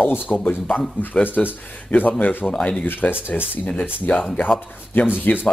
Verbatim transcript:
rauskommen bei diesem Bankenstresstest. Jetzt hatten wir ja schon einige Stresstests in den letzten Jahren gehabt. Die haben sich jedes Mal